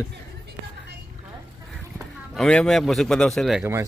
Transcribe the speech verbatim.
Mamaya-maya, busog pa daw sila eh. Kumain